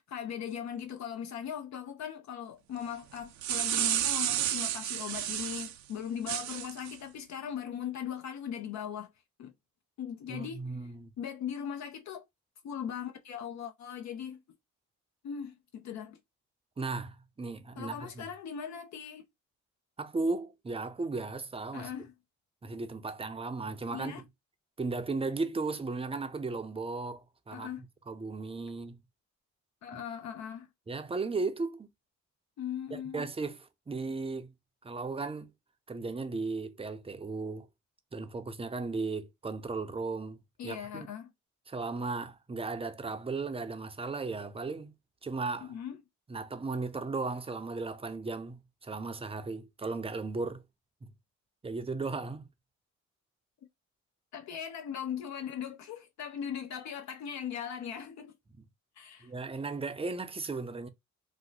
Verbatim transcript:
kayak beda zaman gitu. Kalau misalnya waktu aku kan kalau mama aku lagi muntah, mama aku cuma kasih obat gini, belum dibawa ke rumah sakit. Tapi sekarang baru muntah dua kali udah dibawa. Jadi hmm. bed di rumah sakit tuh full banget, ya Allah. Jadi hmm, gitu dah. Nah, nih. Kalau nah, kamu sekarang di mana, Ti? Aku, ya aku biasa masih uh. masih di tempat yang lama. Cuma yeah. kan pindah-pindah gitu. Sebelumnya kan aku di Lombok, sekarang uh-uh. Sukabumi. Uh, uh, uh. Ya paling ya itu hmm. jaga shift di, kalau aku kan kerjanya di P L T U dan fokusnya kan di control room. Iya. Ya, uh. selama nggak ada trouble, nggak ada masalah, ya paling cuma uh-huh. natap monitor doang selama delapan jam selama sehari. Kalau nggak lembur ya gitu doang. Tapi enak dong cuma duduk tapi duduk tapi otaknya yang jalan ya. Ya enak gak enak sih sebenarnya.